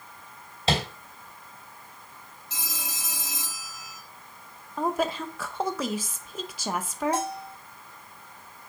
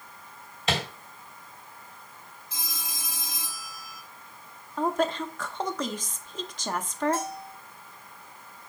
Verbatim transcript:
Oh, but how coldly you speak, Jasper.